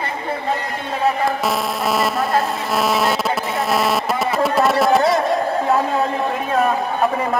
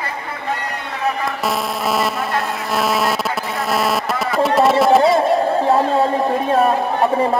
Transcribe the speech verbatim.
कोई कार्य करे कि आने वाली पीढ़ियां अपने